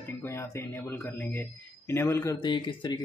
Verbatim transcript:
Setting को यहाँ से इनेबल कर लेंगे। इनेबल करते ही किस तरीके